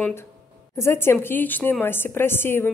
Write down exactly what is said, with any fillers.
Затем к яичной массе просеиваем